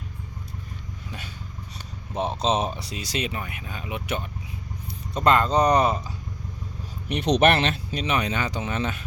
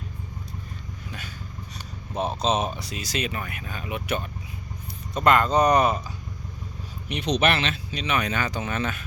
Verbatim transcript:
นะเบาะก็สีซีดหน่อยนะฮะรถจอดกระบะก็มีผุบ้างนะนิดหน่อยนะตรงนั้นนะ